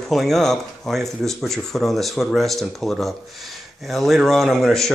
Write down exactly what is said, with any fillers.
Pulling up, all you have to do is put your foot on this footrest and pull it up. And later on I'm going to show